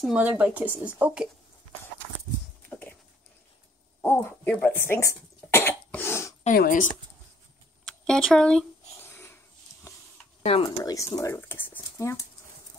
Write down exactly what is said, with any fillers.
Smothered by kisses. Okay. Okay. Oh, your breath stinks. Anyways. Yeah, Charlie? Now I'm really smothered with kisses. Yeah?